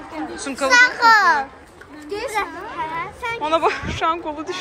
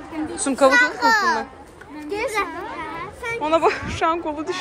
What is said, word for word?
Sumkavuk mu? Ona bak şu an kolu düşüyor.